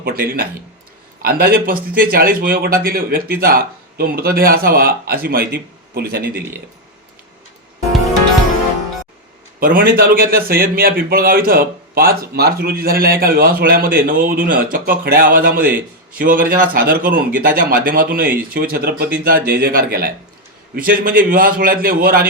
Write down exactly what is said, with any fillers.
पटलेली नाही। अंदाजे पस्तीस ते चाळीस वयोगटातील व्यक्तीचा तो मृतदेह असावा अशी माहिती पोलिसांनी दिली आहे। परभणी तालुक्यातल्या सय्यद मियाँ पिंपळगाव इथं पाच मार्च रोजी झालेल्या एका विवाह सोहळ्यामध्ये नववधूनं चक्क खड्या आवाजामध्ये शिवगर्जना सादर करून गीताच्या माध्यमातूनही शिवछत्रपतींचा जय जयकार केलाय। विशेष म्हणजे विवाह सोहळ्यातले वर आणि